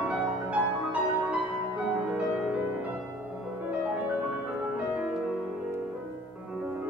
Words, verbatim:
(no speech)